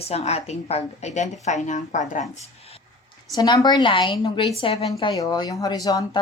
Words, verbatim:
ang ating pag-identify ng quadrants. Sa number line, nung grade seven kayo, yung horizontal